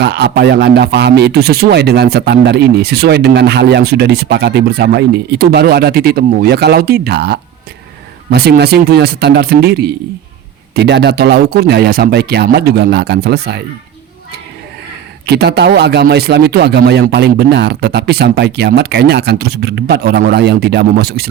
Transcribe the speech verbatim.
apa yang Anda pahami itu sesuai dengan standar ini, sesuai dengan hal yang sudah disepakati bersama ini, itu baru ada titik temu. Ya kalau tidak, masing-masing punya standar sendiri, tidak ada tolak ukurnya, ya sampai kiamat juga nggak akan selesai. Kita tahu agama Islam itu agama yang paling benar, tetapi sampai kiamat kayaknya akan terus berdebat orang-orang yang tidak mau masuk Islam.